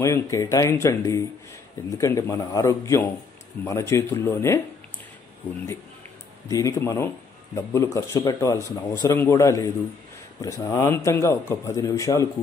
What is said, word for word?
సమయం కేటాయించండి. ఎందుకంటే మన ఆరోగ్యం మన చేతుల్లోనే ఉంది. దీనికి మనం డబ్బులు ఖర్చు పెట్టవలసిన అవసరం కూడా లేదు. ప్రశాంతంగా ఒక పది నిమిషాలు